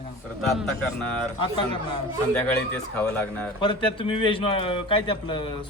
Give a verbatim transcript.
परत आता करणार आता करणार संध्याकाळी तेच खावं लागणार. परत त्यात तुम्ही व्हेज काय ते आपलं